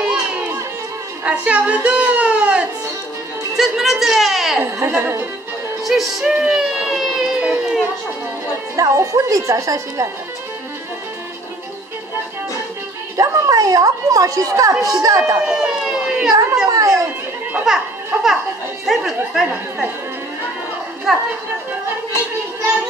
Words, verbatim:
Așa vedeți! Ce-ți mânuțele? Și și! Da, o fundiță așa și gata. Da, mă, mai acum și scap și gata. Da, mă, mai... Opa, opa! Stai, brăduț, stai, stai. Gata.